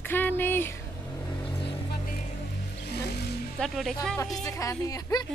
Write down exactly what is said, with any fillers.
खाने जाटोडे खाने